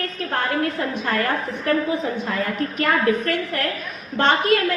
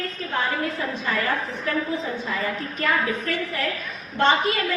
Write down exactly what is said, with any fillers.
इसके बारे में समझाया, सिस्टम को समझाया कि क्या डिफरेंस है बाकी